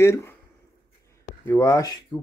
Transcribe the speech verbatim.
Eu acho que o